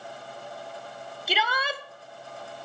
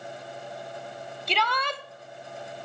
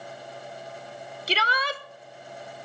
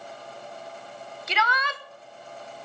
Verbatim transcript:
Get off!